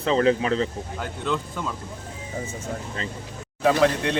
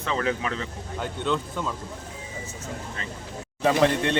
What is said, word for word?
ಒಳ್ಳೇದು ಮಾಡಬೇಕು. ಆಯ್ತು, ಇರೋ ವರ್ಷ ಮಾಡ್ಕೊಡ್ತೀವಿ. Thank you. ಗ್ರಾಮ ಪಂಚಾಯತಿಯಲ್ಲಿ